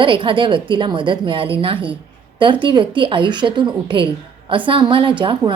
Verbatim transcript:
जर एखाद्या व्यक्तीला मदत मिळाली नाही तर ती व्यक्ती आयुष्यातून उठेल, असा आम्हाला ज्या